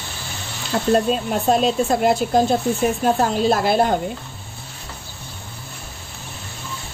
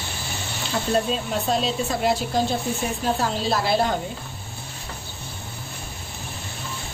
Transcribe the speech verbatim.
आपला जे मसाले आहेत ते सगळ्या चिकनच्या पीसेसना चांगले लागायला हवे.